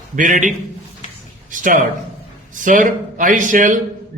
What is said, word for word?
Be ready? Start. Sir, I shall